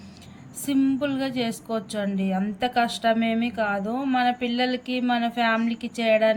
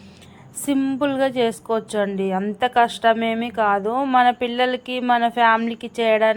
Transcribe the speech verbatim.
సింపుల్గా చేసుకోవచ్చు అండి, అంత కష్టమేమీ కాదు. మన పిల్లలకి మన ఫ్యామిలీకి చేయడానికి